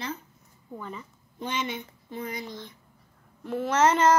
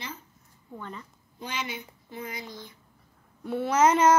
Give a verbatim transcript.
Moana. Moana. Moana. Moana.